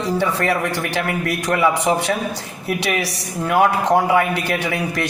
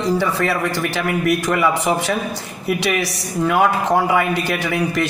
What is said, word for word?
interfere with vitamin B twelve absorption. It is not contraindicated in patients